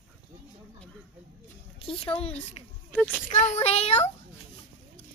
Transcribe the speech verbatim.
기숑, let's go, 해요?